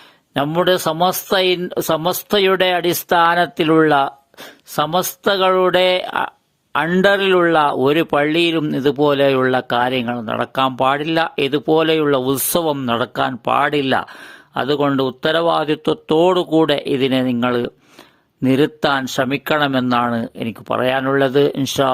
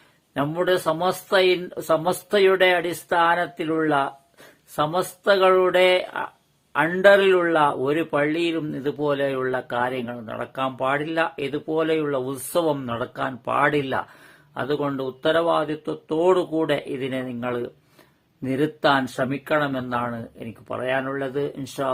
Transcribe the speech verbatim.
നമ്മുടെ സമസ്ത സമസ്തയുടെ അടിസ്ഥാനത്തിലുള്ള സമസ്തകളുടെ അണ്ടറിലുള്ള ഒരു പള്ളിയിലും ഇതുപോലെയുള്ള കാര്യങ്ങൾ നടക്കാൻ പാടില്ല, ഇതുപോലെയുള്ള ഉത്സവം നടക്കാൻ പാടില്ല. അതുകൊണ്ട് ഉത്തരവാദിത്വത്തോടുകൂടെ ഇതിനെ നിങ്ങൾ നിർത്താൻ ശ്രമിക്കണമെന്നാണ് എനിക്ക് പറയാനുള്ളത്. ഇൻഷാ